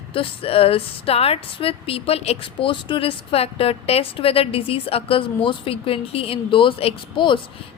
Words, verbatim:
So uh, starts with people exposed to risk factor. Test whether disease occurs most frequently in those exposed.